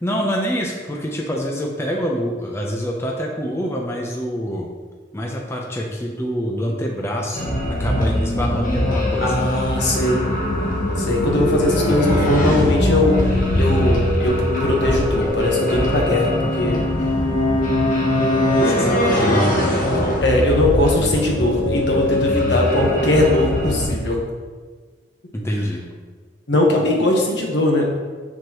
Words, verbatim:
Não, não é nem isso, porque, tipo, às vezes eu pego a luva, às vezes eu tô até com luva, mas o... mais a parte aqui do, do antebraço acaba esbarrando em alguma coisa. Ah, sei. Sei. Quando eu vou fazer essas coisas no fogo, normalmente eu, eu, eu protejo tudo. Parece que eu tô indo pra guerra, porque... É, eu não gosto de sentir dor, então eu tento evitar qualquer dor possível. Entendi. Não que alguém goste de sentir dor, né?